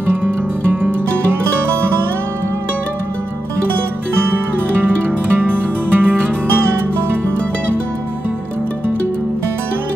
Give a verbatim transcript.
(no speech)